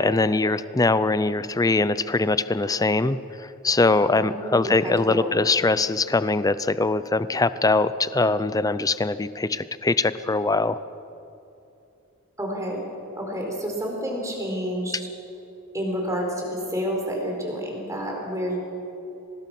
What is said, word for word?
and then year now we're in year three, and it's pretty much been the same. So I'm I think a little bit of stress is coming that's like, "Oh, if I'm capped out, um, then I'm just gonna be paycheck to paycheck for a while."